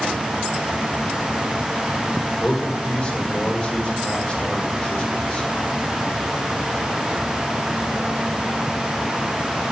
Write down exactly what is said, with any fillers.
Hope and peace of the Lord Jesus Christ are in existence.